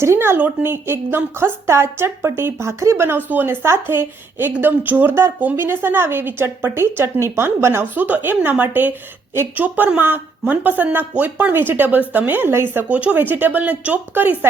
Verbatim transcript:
બાજરીના લોટની એકદમ ખસ્તા ચટપટી ભાખરી બનાવશું અને સાથે એકદમ જોરદાર કોમ્બિનેશન આવે એવી ચટપટી ચટણી પણ બનાવશું। તો એમના માટે એક ચોપરમાં મનપસંદના કોઈ પણ વેજીટેબલ્સ તમે લઈ શકો છો। વેજીટેબલને ચોપ કરી